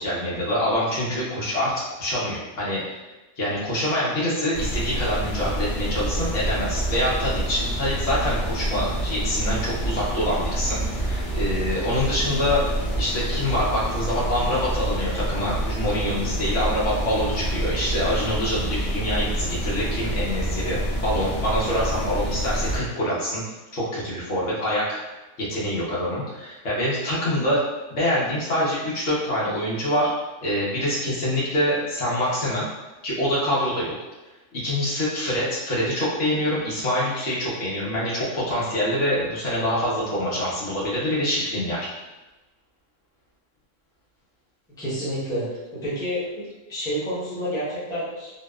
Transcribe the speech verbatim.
sosyal medyada. Adam çünkü koşu artık koşamıyor. Hani yani koşamayan birisi istediği kadar mücadele etmeye çalışsın edemez. Veya Tadic. Tadic zaten koşma yetisinden çok uzakta olan birisi. Ee, onun dışında işte kim var baktığınız zaman Amrabat alınıyor takıma. Mourinho'nun isteğiyle Amrabat balon çıkıyor. İşte Acun Ilıcalı dünya yıldızı getirdi. Kim En-Nesyri? Balon. Bana sorarsan balon isterse kırk gol atsın. Çok kötü bir forvet. Ayak yeteneği yok adamın. Ya benim takımda beğendiğim sadece üç dört tane oyuncu var. Ee, birisi kesinlikle Saint-Maximin ki o da kadroda yok. İkincisi Fred. Fred'i çok beğeniyorum. İsmail Yüksek'i çok beğeniyorum. Bence çok potansiyelli ve bu sene daha fazla forma şansı bulabilirdi. Bir de Skriniar. Kesinlikle. Peki şey konusunda gerçekten